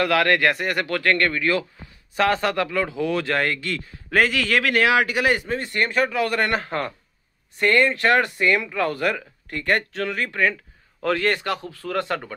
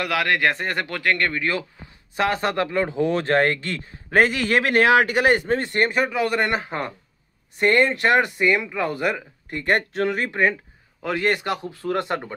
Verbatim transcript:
आ रहे हैं, जैसे जैसे पहुंचेंगे वीडियो साथ साथ अपलोड हो जाएगी। ले जी ये भी नया आर्टिकल है, इसमें भी सेम शर्ट ट्राउजर है ना, हाँ सेम शर्ट सेम ट्राउजर, ठीक है, चुनरी प्रिंट और ये इसका खूबसूरत सा दुपट्टा।